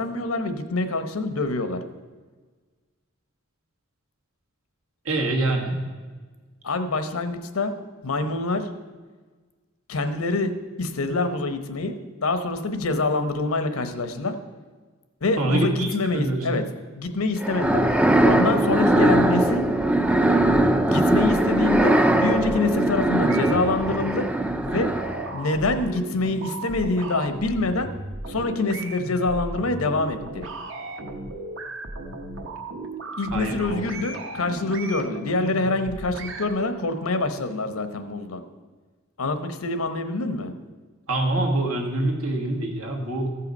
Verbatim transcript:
ve gitmeye kalkışını dövüyorlar. Ee yani? Abi başlangıçta maymunlar kendileri istediler muza gitmeyi. Daha sonrasında bir cezalandırılmayla karşılaştılar. Ve muza gitmemeyi, evet, gitmeyi istemediler. Ondan sonraki gelen nesil gitmeyi istediğinde bir önceki nesil tarafından cezalandırıldı ve neden gitmeyi istemediğini dahi bilmeden sonraki nesilleri cezalandırmaya devam etti. İlk Aynen. nesil özgürdü, karşılığını gördü. Diğerleri herhangi bir karşılık görmeden korkmaya başladılar zaten muzdan. Anlatmak istediğimi anlayabildin mi? Ama bu özgürlükle ilgili değil ya. Bu